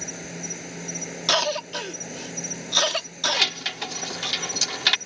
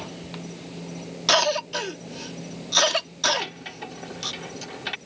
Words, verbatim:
(no speech)